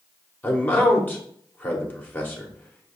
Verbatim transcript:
"A mount!" cried the Professor.